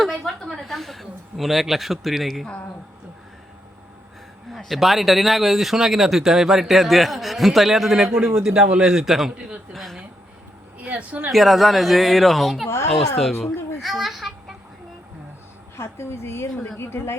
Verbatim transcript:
মনে এক লাখ সত্তরই নাকি বাড়ি টাড়ি না করে যদি সোনা কিনা থইতাম এই বাড়িটা দিয়ে তাহলে এতদিনে কোটিপতি ডাবল হয়ে যেতাম কেরা জানে যে এরকম অবস্থা হইব হাতে ওই যে এর মধ্যে গিটে